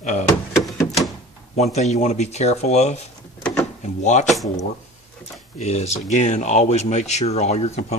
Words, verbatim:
Uh, one thing you want to be careful of and watch for is, again, always make sure all your components